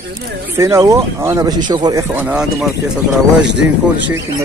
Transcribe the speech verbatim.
فين هو؟ انا باش يشوفوا الاخوان، ها هادو الرخيصات راه واجدين كلشي كما